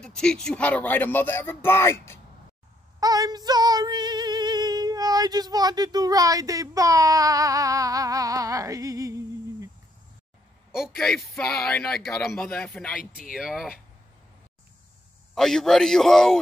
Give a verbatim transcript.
to teach you how to ride a mother ever bike. I'm sorry. I just wanted to ride a bike. Okay, fine. I got a mother effing idea. Are you ready, you hoes?